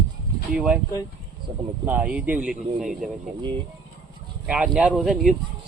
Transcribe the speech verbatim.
પીવાય કઈ ના એ દેવલી નહીં દેવે છે એ આ ન્યારું છે ને એ